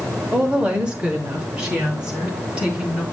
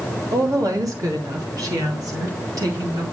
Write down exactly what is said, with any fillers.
"Oh, the light is good enough," she answered, taking no